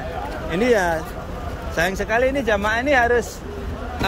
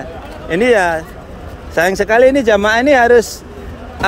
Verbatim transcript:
Ini ya sayang sekali ini jamaah ini harus